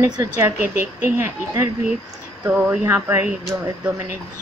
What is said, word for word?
मैंने सोचा कि देखते हैं इधर भी। तो यहाँ पर एक दो एक दो मैंने